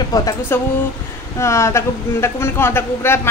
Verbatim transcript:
ताकू सब ताकू ताकू माने कोन ताकू पूरा